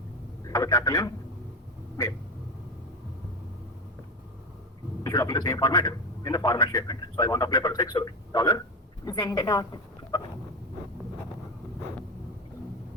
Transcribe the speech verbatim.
have a capital M, name. You should apply the same format in the format statement. So I want to apply for six, so dollar. Zend dot.